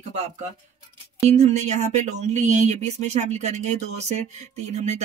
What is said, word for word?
कबाब का। तीन हमने यहाँ पे लौंग लिए हैं, ये भी इसमें शामिल करेंगे। दो से तीन हमने